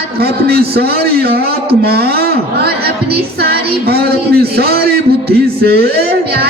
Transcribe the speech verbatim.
अपनी सारी आत्मा और अपनी सारी और अपनी सारी बुद्धि से